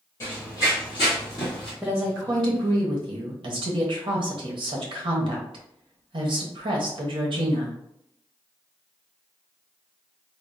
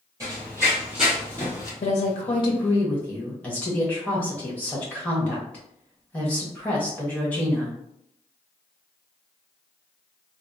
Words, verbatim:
But as I quite agree with you as to the atrocity of such conduct, I have suppressed the Georgina.